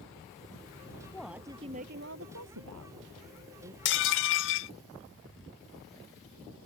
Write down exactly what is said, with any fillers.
What is he making all the fuss about?